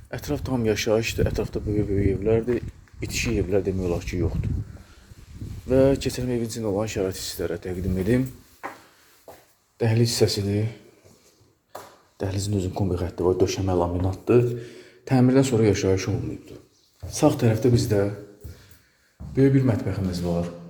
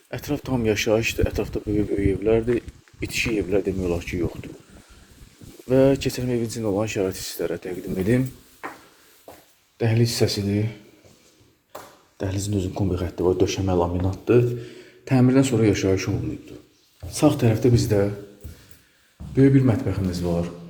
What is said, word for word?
Ətraf tam yaşayışdır, ətrafda böyük-böyük evlərdir. Bitişik evlər demək olar ki, yoxdur. Və keçən evin içində olan şəraiti sizlərə təqdim edim. Dəhliz hissəsidir. Dəhlizin özün kombi xətti var, döşəmə laminatdır. Təmirdən sonra yaşayış olmayıbdır. Sağ tərəfdə bizdə böyük bir mətbəximiz var.